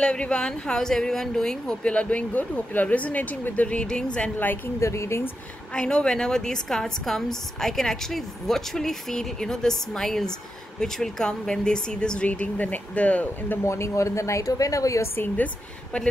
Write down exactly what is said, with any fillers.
Hello everyone, how's everyone doing? Hope you all are doing good. Hope you all are resonating with the readings and liking the readings. I know whenever these cards comes, I can actually virtually feel, you know, the smiles which will come when they see this reading the the in the morning or in the night or whenever you're seeing this. But